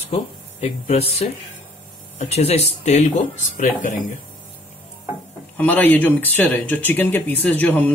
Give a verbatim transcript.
इसको एक ब्रश से अच्छे से इस तेल को स्प्रेड करेंगे। हमारा ये जो मिक्सचर है, जो चिकन के पीसेस जो हम